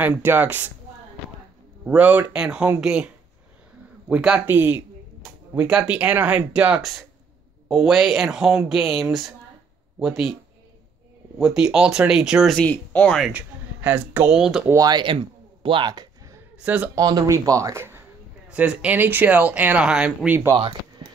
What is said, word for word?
Ducks road and home game. We got the we got the Anaheim Ducks away and home games with the with the alternate jersey orange. Has gold, white, and black. It says on the Reebok. It says N H L Anaheim Reebok.